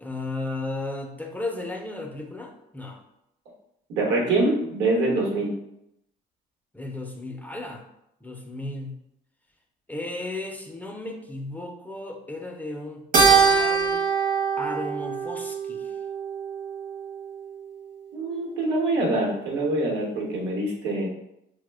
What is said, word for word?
Ah, ¿te acuerdas del año de la película? No, The Requiem desde dos mil. del dos mil. ¡Hala! dos mil. Eh, si no me equivoco, era de un tal Aronofsky. Mm, Te la voy a dar, te la voy a dar porque me diste